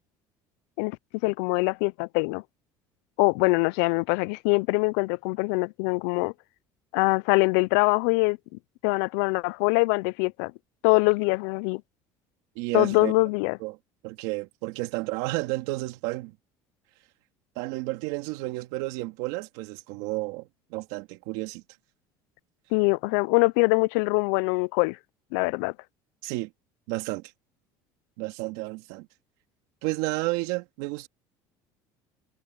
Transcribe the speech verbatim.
en especial como de la fiesta tecno. O bueno, no sé, a mí me pasa que siempre me encuentro con personas que son como, ah, salen del trabajo y es- se van a tomar una pola y van de fiesta. Todos los días es así, Y es todos re los días. loco, porque, porque están trabajando entonces para no invertir en sus sueños, pero sí en polas, pues es como bastante curiosito. Sí, o sea, uno pierde mucho el rumbo en un call, la verdad. Sí, bastante, bastante, bastante. Pues nada, Bella, me gustó.